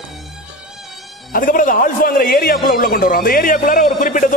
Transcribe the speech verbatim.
அதுக்கப்புறம் ஆல்ஸ் வாங்குற ஏரியாக்குள்ள உள்ள கொண்டு வரும். அந்த ஏரியாக்குள்ள ஒரு குறிப்பிட்ட